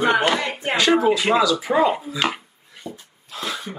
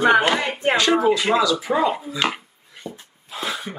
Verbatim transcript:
You should have brought some out as a prop.